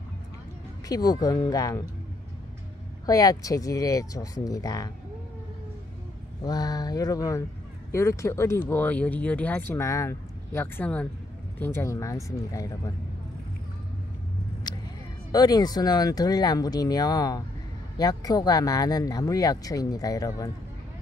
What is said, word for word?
피부 건강, 허약 체질에 좋습니다. 와, 여러분, 이렇게 어리고 여리여리하지만 약성은 굉장히 많습니다. 여러분, 어린 수는 덜 나물이며 약효가 많은 나물약초입니다. 여러분,